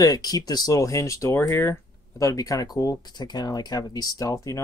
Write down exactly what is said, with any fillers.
To keep this little hinge door here, I thought it'd be kind of cool to kind of like have it be stealth, you know.